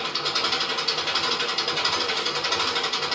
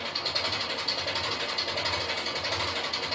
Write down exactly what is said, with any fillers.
(no speech)